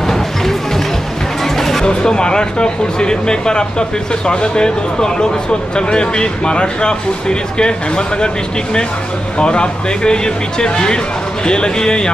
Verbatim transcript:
दोस्तों Maharashtra food series में एक बार आपका फिर से स्वागत है। दोस्तों हम लोग इस वक्त चल रहे हैं अभी महाराष्ट्र फूड सीरीज के अहमदनगर डिस्ट्रिक्ट में, और आप देख रहे हैं ये पीछे भीड़ ये लगी है यहाँ